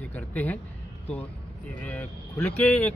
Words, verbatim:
करते हैं तो खुल के एक